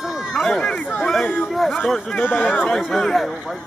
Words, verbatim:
Hey, hey, start. There's nobody on the ice, man.